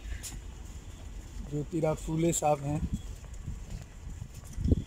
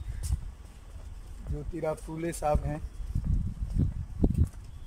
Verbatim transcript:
ज्योतिराव फूले साहब हैं।